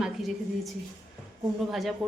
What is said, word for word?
মাখিয়ে রেখে দিয়েছি কুমড়ো ভাজা